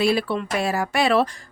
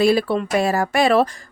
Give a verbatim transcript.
sarili kong pera. Pero